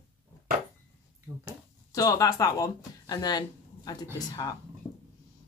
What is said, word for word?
Okay. So that's that one. And then I did this hat.